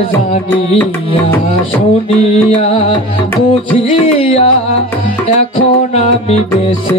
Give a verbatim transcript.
জানিয়া শুনিয়া বুঝিয়া এখন আমি বেঁচে